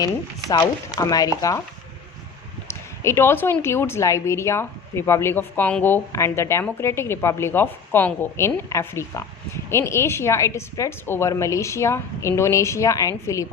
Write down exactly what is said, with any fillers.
in South America. It also includes Liberia, Republic of Congo, and the Democratic Republic of Congo in Africa. In Asia, it spreads over Malaysia, Indonesia, and Philippines.